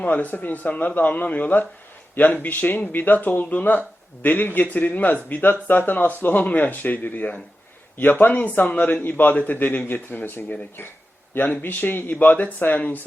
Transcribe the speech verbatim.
Maalesef insanlar da anlamıyorlar. Yani bir şeyin bidat olduğuna delil getirilmez. Bidat zaten aslı olmayan şeydir yani. Yapan insanların ibadete delil getirmesi gerekir. Yani bir şeyi ibadet sayan insan